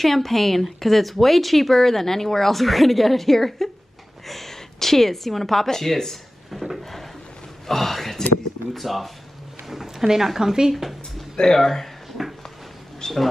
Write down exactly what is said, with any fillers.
champagne because it's way cheaper than anywhere else we're gonna get it here. Cheers. You want to pop it? Cheers. Oh, I gotta take these boots off. Are they not comfy? They are.